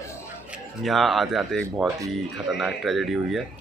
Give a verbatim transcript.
यहाँ आते आते एक बहुत ही खतरनाक ट्रेजेडी हुई है।